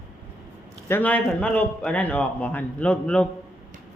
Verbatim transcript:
จังน้อยเพิ่นมาลบอันนั้นออกบ่หั่นลบลบ